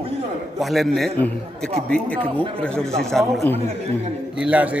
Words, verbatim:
wax leen ne équipe bi équipe bu région de Sine Saloum la di lancé